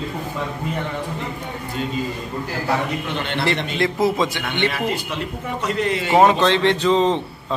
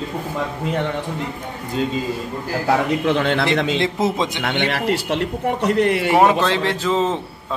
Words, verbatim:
लिपु कुमार भुइया जन अछंती जे कि पारादीप रो जने नामी नामी लिपु नामी आर्टिस्ट लिपु कोन कहिबे कोन कहिबे जो